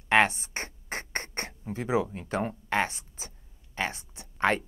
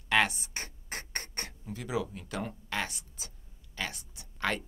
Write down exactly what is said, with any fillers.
Ask. Não vibrou. Então, asked. Asked. I